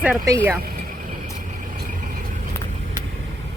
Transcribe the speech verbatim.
ਸਿਰ ਤੇ ਹੀ ਆ।